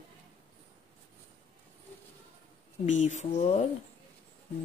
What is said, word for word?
B for